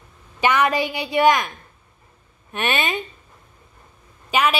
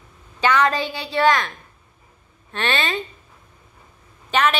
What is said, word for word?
Cho đi nghe chưa? Hả? Cho đi.